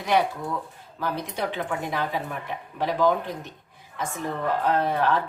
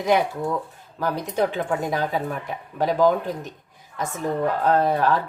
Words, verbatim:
రేకు మా మిద్దె తోటలో పండిన ఆకు అనమాట. భలే బాగుంటుంది. అసలు